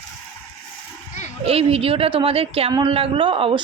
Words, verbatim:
এই ভিডিওটা তোমাদের কেমন লাগলো অবশ্যই